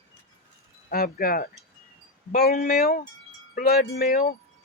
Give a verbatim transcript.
I've got bone meal, blood meal,